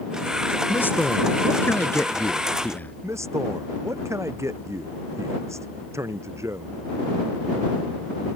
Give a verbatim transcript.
Miss Thorne, what can I get you? He asked. Miss Thorne, what can I get you? He asked, turning to Joe.